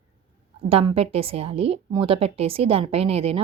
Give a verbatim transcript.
దమ్ పెట్టేసేయాలి. మూత పెట్టేసి దానిపైన ఏదైనా